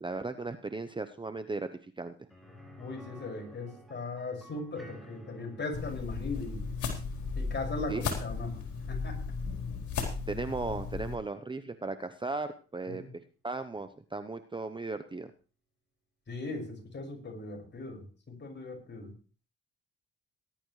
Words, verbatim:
La verdad que una experiencia sumamente gratificante. Uy, sí, se ve que está súper, porque también pescan, me imagino, y, y cazan la ¿Sí? cosita, ¿no? Tenemos, tenemos los rifles para cazar, pues Mm. pescamos, está muy, todo muy divertido. Sí, se escucha súper divertido, súper divertido.